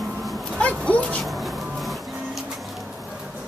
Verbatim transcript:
Hi, Pooch.